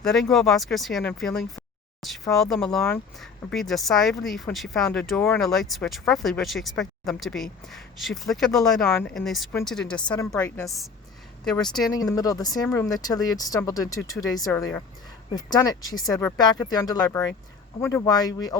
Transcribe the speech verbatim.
Letting go of Oscar's hand and feeling she followed them along and breathed a sigh of relief when she found a door and a light switch, roughly where she expected them to be. She flickered the light on, and they squinted into sudden brightness. They were standing in the middle of the same room that Tilly had stumbled into two days earlier. "We've done it," she said. "We're back at the underlibrary. I wonder why we